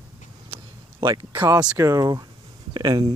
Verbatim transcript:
like Costco and